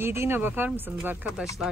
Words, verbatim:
Giydiğine bakar mısınız arkadaşlar?